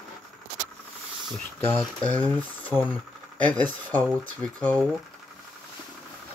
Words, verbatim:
Die Startelf von F S V Zwickau